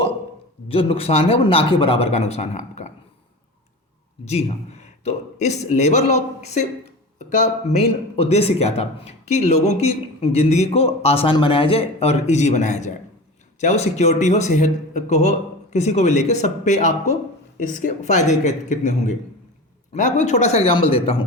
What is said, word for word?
जो नुकसान है वो ना के बराबर का नुकसान है आपका। जी हाँ, तो इस लेबर लॉ से का मेन उद्देश्य क्या था कि लोगों की ज़िंदगी को आसान बनाया जाए और इजी बनाया जाए, चाहे वो सिक्योरिटी हो, सेहत को हो, किसी को भी लेके सब पे आपको इसके फ़ायदे कितने होंगे। मैं आपको एक छोटा सा एग्जाम्पल देता हूँ।